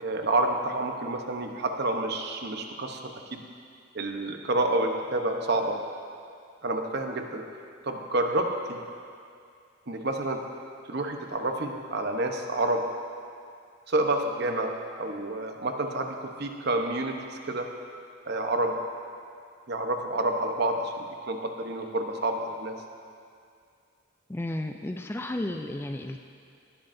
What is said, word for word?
آآ العربي بتاعهم ممكن مثلًا ي حتى لو مش مش مكسّر أكيد القراءة والكتابة صعبة، أنا متفهّم جدًا. طَب جرّبتِ إنِّك مثلًا تروحي تتعرّفي على ناس عرب، سواء بقى في الجامع أو عامةً ساعات بيكون في communities كده آآ عرب، يعرّفوا عرب على بعض عشان بيكونوا مقدّرين الغُربة صعبة على الناس؟ إمم، بصراحة ال يعني